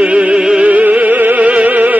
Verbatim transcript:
(no speech)